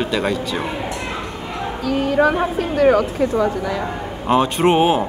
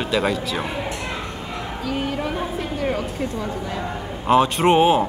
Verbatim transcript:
때가 있죠. 이런 학생들을 어떻게 도와주나요? 어, 주로